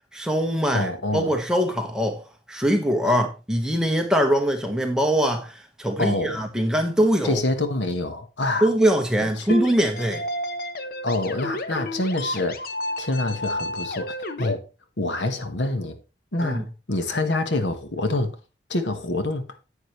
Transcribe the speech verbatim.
烧麦，包括哦烧烤、水果儿以及那些袋儿装的小面包啊、巧克力啊、哦，饼干都有，这些都没有啊，都不要钱，通通免费。哦，那那真的是听上去很不错。哎，我还想问你，那嗯。你参加这个活动，这个活动